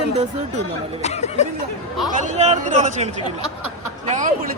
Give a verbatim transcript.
Desert കല്യാണത്തിനാണ് ക്ഷണിച്ചിട്ടില്ല. ഞാൻ